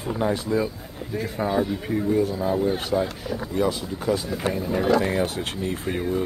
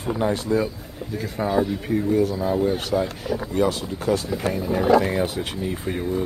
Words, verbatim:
Nice lip. You can find R B P wheels on our website. We also do custom paint and everything else that you need for your wheels.